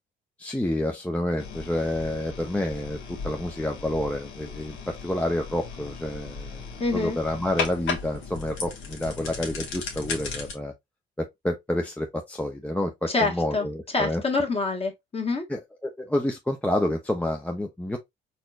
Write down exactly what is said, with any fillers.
Sì, assolutamente, cioè per me tutta la musica ha valore, e e in particolare il rock, cioè proprio Mh-mh. per amare la vita, insomma il rock mi dà quella carica giusta pure per per per per essere pazzoide, no, in qualche Certo, modo, cioè certo, normale. Mh-mh. e e e ho riscontrato che insomma a mio mio